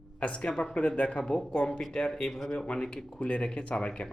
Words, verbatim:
আজকে আমি আপনাদের দেখাবো কম্পিউটার এইভাবে অনেকে খুলে রেখে চালায় কেন।